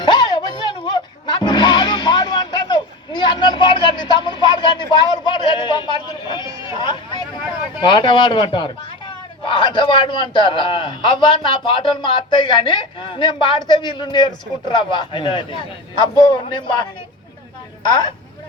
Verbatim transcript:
నువ్వు నన్ను పాడు పాడు అంటున్నావు. నీ అన్నలు పాడు కానీ, నీ తమ్ముడు పాడు కానీ, నీ బావలు పాడు కానీ, పాట పాడమంటారు పాట పాడమంటారా? అవ్వా నా పాటలు మా అత్తయ్య గాని నేను పాడితే వీళ్ళు నేర్చుకుంటారు. అవ్వా అబ్బో నేను